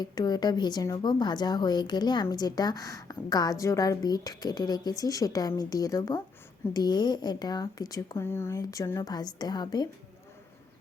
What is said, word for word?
একটু এটা ভেজে নেব। ভাজা হয়ে গেলে আমি যেটা গাজর আর বিট কেটে রেখেছি সেটা আমি দিয়ে দেবো। দিয়ে এটা কিছুক্ষণের জন্য ভাজতে হবে।